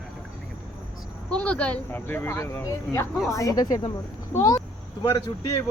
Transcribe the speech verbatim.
போங்க गर्ल அப்படியே வீடியோ தான் இந்த சைடு தான் போறோம் तुम्हारा छुट्टी है